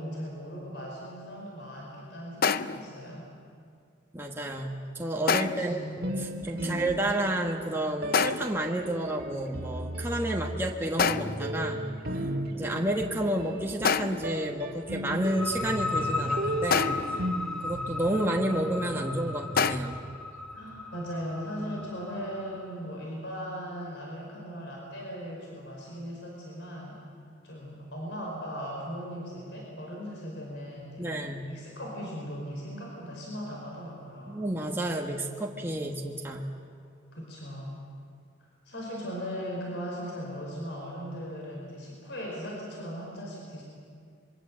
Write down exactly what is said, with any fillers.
개인적으로 맛있어서 많이 따라 생각했어요. 맞아요. 저 어릴 때 좀 달달한 그런 설탕 많이 들어가고 뭐 카라멜 마끼아또 이런 거 먹다가 이제 아메리카노 먹기 시작한 지 뭐 그렇게 많은 시간이 되진 않았는데 그것도 너무 많이 먹으면 안 좋은 것 같아요. 맞아요. 사실 저는 뭐 일반 아메리카노 라떼를 주로 마시긴 했었지만 좀 엄마 아빠 부모님 세대, 어른들 세대는 되게 네. 믹스커피 중독이 생각보다 심하다고 하더라고요. 어, 맞아요. 믹스커피 진짜. 그쵸. 사실 저는 그거 하실 잘 모르지만 어른들은 이제 식후에 디저트처럼 한 잔씩